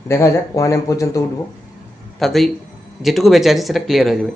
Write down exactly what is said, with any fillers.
দেখা যাক one M পর্যন্ত উঠবো, তাতেই যেটুকু বেঁচে আছে সেটা ক্লিয়ার হয়ে যাবে।